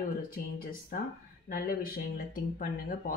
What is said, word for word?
ஒரு சேஞ்சஸ் தான். நல்ல விஷயங்களை திங்க் பண்ணுங்க.